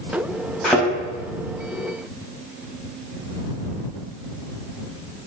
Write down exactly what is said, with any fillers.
(no speech)